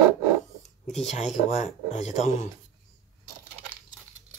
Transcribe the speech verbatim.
วิธีใช้คือว่าเราจะต้อง